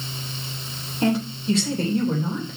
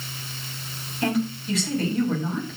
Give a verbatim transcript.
And you say that you were not?